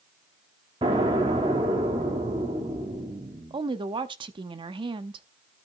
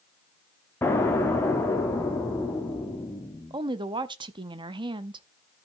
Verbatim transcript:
only the watch ticking in her hand.